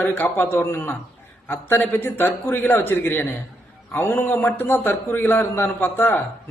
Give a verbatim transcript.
காப்பாற்றுவார்னா அத்தனை பேத்தையும் தற்குறிகளா வச்சிருக்கிறியானே. அவனுங்க மட்டும்தான் தற்குறிகளா இருந்தான்னு பார்த்தா